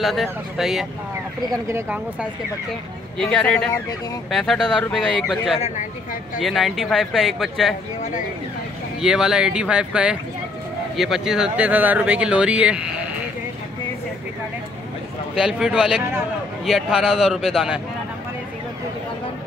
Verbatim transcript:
सही है। African grey Congo size के बच्चे, ये क्या रेट है? पैंसठ हज़ार रुपये का एक बच्चा है। ये नाइन्टी फाइव का एक बच्चा है। ये वाला एटी फाइव का है। ये पच्चीस सत्तीस हज़ार रुपये की लोरी है। सेल्फ फीड वाले ये अट्ठारह हज़ार रुपये दाना है।